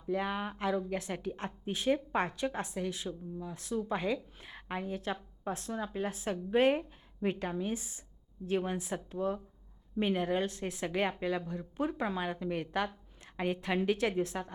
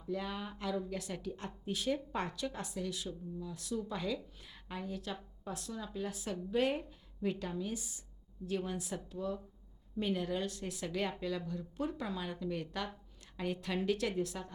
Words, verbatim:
आपल्या आरोग्यासाठी अतिशय पाचक असं हे शू सूप आहे आणि याच्यापासून आपल्याला सगळे विटामिन्स, जीवनसत्व, मिनरल्स हे सगळे आपल्याला भरपूर प्रमाणात मिळतात आणि थंडीच्या दिवसात